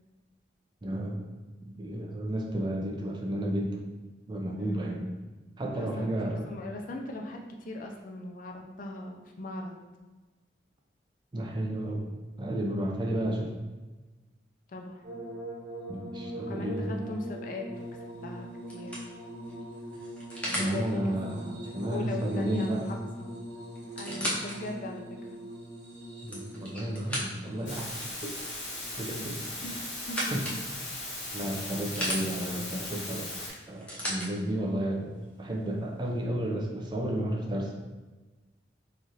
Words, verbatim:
في الناس بتبقى دي بتبقى فنانة جدا، بتبقى موهوبة يعني، حتى لو رسمت حاجة. رسم رسمت لوحات كتير اصلا وعرضتها في معرض. ده حلو أوي. عادي ببعتها لي بقى أشوفها. طبعا. مش طب وكمان إيه؟ دخلت مسابقات وكسبتها كتير. كمان أنا كمان اولى لسه وتانية المدينة بقى. محافظة. ايوه ده بجد على فكرة. والله بقى والله كده كده. لا لا خلاص والله أنا بشوفها بقى. الناس دي والله بحب أوي أوي الرسم، بس عمري ما عرفت أرسم.